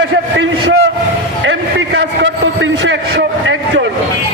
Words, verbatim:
তিনশো এমপি কাজ করতো তিনশো একশো একজন।